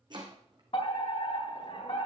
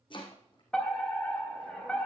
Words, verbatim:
(no speech)